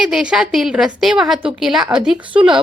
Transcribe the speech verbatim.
देशातील रस्ते वाहतुकीला अधिक सुलभ